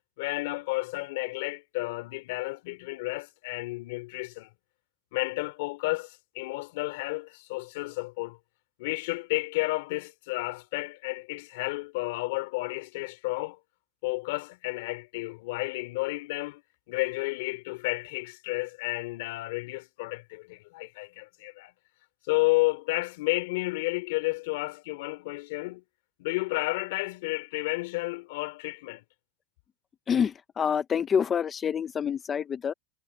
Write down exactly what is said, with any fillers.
when a person neglect uh, the balance between rest and nutrition, mental focus, emotional health, social support. We should take care of this aspect, and it's help uh, our body stay strong, focus, and active. While ignoring them gradually lead to fatigue, stress, and uh, reduce productivity in life. I can say that. So that's made me really curious to ask you one question. Do you prioritize pre- prevention or treatment? Uh, thank you for sharing some insight with us.